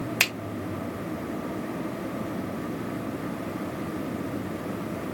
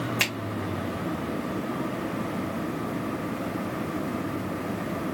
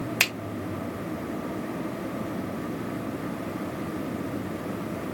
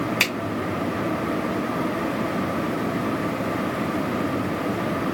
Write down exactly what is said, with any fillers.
(no speech)